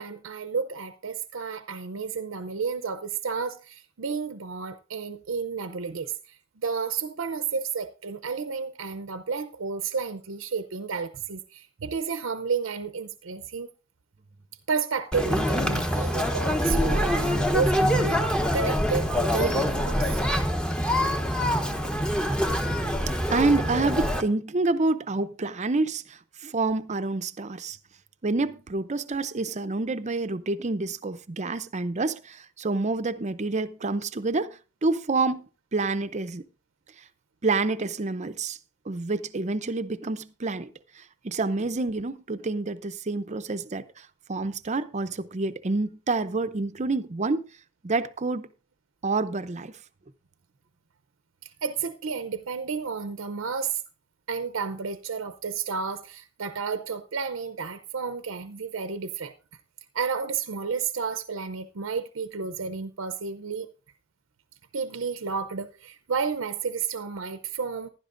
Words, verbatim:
and I look at the sky, I imagine the millions of stars being born and in nebulae, the supermassive spectrum element, and the black holes slightly shaping galaxies. It is a humbling and inspiring perspective to think about how small we are and how interconnected we really are. And I have been thinking about how planets form around stars. When a protostar is surrounded by a rotating disk of gas and dust, some of that material clumps together to form planet planetesimals, which eventually becomes planet. It's amazing, you know, to think that the same process that form star also create entire world, including one that could orb life. Exactly, and depending on the mass and temperature of the stars, the types of planet that form can be very different. Around smaller stars, planet might be closer in possibly tightly locked, while massive storm might form